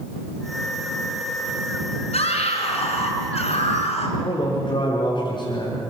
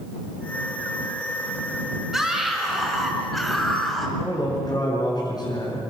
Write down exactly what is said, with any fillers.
I love dry Washington.